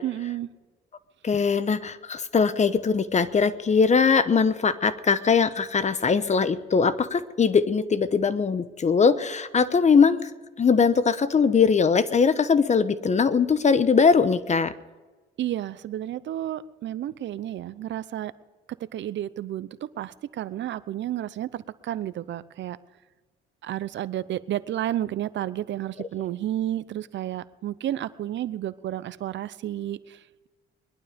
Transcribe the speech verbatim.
Mhm. Oke, nah setelah kayak gitu nih Kak, kira-kira manfaat Kakak yang Kakak rasain setelah itu, apakah ide ini tiba-tiba muncul atau memang ngebantu Kakak tuh lebih rileks, akhirnya Kakak bisa lebih tenang untuk cari ide baru nih, Kak? Iya, sebenarnya tuh memang kayaknya ya, ngerasa ketika ide itu buntu tuh pasti karena akunya ngerasanya tertekan gitu, Kak. Kayak harus ada dead deadline mungkin ya, target yang harus dipenuhi, terus kayak mungkin akunya juga kurang eksplorasi.